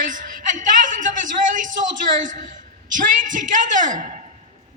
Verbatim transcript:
and thousands of Israeli soldiers trained together